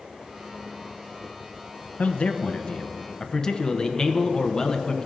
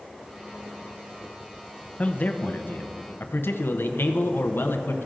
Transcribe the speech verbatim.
From their point of view, a particularly able or well-equipped